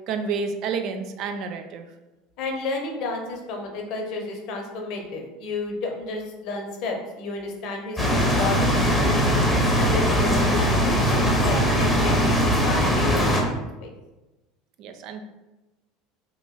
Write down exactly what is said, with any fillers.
conveys elegance and narrative. And learning dances from other cultures is transformative. You don't just learn steps, you understand history, body, emotions, rhythms, and that can make you smile even in a different space. Yes, and